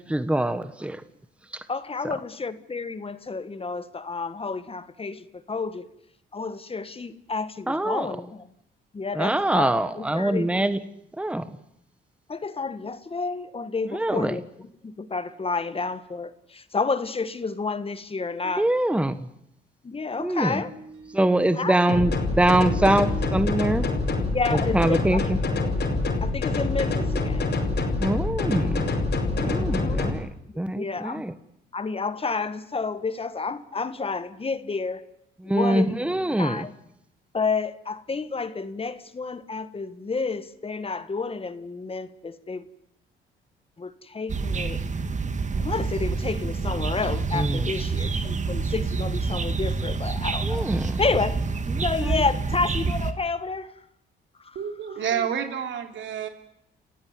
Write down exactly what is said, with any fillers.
just going with Siri. Okay, I so. wasn't sure if Siri went to, you know, it's the um, Holy Convocation for Kojic. I wasn't sure if she actually was oh. going. Yeah. Oh, I would imagine. Oh. I think it started yesterday or the day before. Really? People started flying down for it. So I wasn't sure if she was going this year or not. Yeah. Yeah, okay. Hmm. So it's down down south somewhere? Yeah. It's convocation? I think it's in Memphis again. Oh. Oh, right. Yeah. Right. I mean, I'm trying, I just told Bishop, I said, I'm, I'm trying to get there. Mm-hmm. But I think like the next one after this, they're not doing it in Memphis. They were taking it, I want to say they were taking it somewhere else after this year. twenty twenty-six is going to be somewhere different, but I don't know. Mm. Anyway, so yeah, Tasha, you doing okay over there? Yeah, we're doing good.